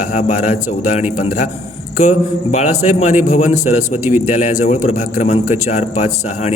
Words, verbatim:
दहा बारा चौदा आणि पंधरा. क बाळासाहेब माने भवन सरस्वती विद्यालयाजवळ प्रभाग क्रमांक चार पाच सहा आणि